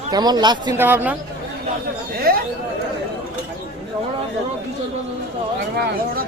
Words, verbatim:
কেমন লাস্ট চিন্তা ভাবনা?